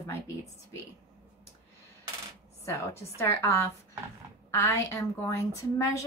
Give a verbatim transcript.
my beads to be. So to start off, I am going to measure